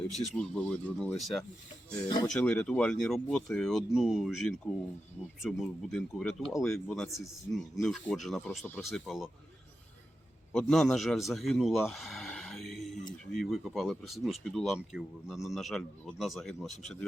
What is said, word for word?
Всі служби видвинулися, почали рятувальні роботи. Одну жінку в цьому будинку врятували, як вона ну, не ушкоджена, просто присипало. Одна, на жаль, загинула і викопали ну, з-під уламків. На, на жаль, одна загинула, сімдесят дев'ять